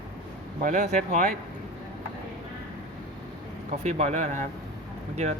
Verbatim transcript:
บอยเลอร์เซตพอยต์คอฟฟี่บอยเลอร์นะครับเมื่อกี้เรา